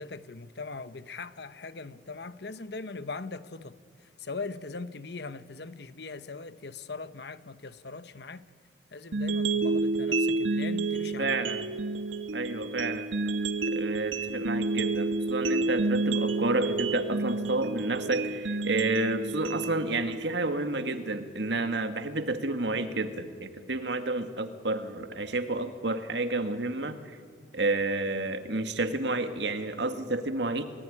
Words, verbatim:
في المجتمع وبتحقق حاجه لمجتمعك، لازم دايما يبقى عندك خطط، سواء التزمت بيها ما التزمتش بيها، سواء تيسرت معاك ما تيسرتش معاك، لازم دايما تبقى حاطط لنفسك بلان تمشي عليه. فعلا. ايوه فعلا. آه، اتفق معاك جدا، خصوصا ان انت ترتب افكارك وتبدا اصلا تطور من نفسك. آه، خصوصا اصلا يعني في حاجه مهمه جدا، ان انا بحب ترتيب المواعيد جدا. يعني ترتيب المواعيد ده من اكبر، انا شايفه اكبر حاجه مهمه. آه، مش ترتيب مواعيد، يعني قصدي ترتيب مواعيد